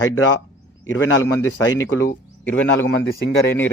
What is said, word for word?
హైడ్రా, ఇరవై నాలుగు మంది సైనికులు, ఇరవై నాలుగు మంది సింగరేణి